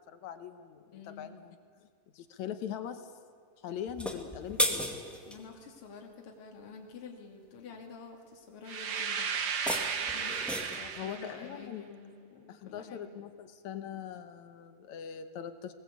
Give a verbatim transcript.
اتفرجوا عليهم ومتابعينهم. انت متخيله في هوس حاليا بالاغاني الكورية. انا اختي الصغيره كده فعلا، انا الجيل اللي بتقولي عليه ده هو اختي الصغيره اللي هو تقريبا حداشر اتناشر سنه، آه، تلتاشر